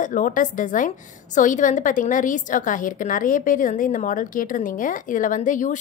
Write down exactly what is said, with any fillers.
Lotus design. So இது வந்து பார்த்திங்கன்னா ரீஸ்டாக் ஆகியிருக்கு. நிறைய பேர் வந்து இந்த மாடல் கேட்டிருந்தீங்க. இதில் வந்து யூ